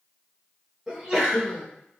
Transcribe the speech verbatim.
(no speech)